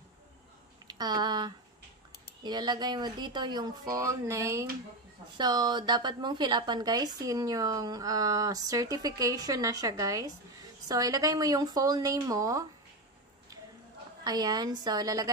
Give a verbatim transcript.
uh, ilalagay mo dito yung full name. So, dapat mong fill upan guys. Yun yung uh, certification na siya guys. So, ilagay mo yung full name mo. Ayan. So, ilalagay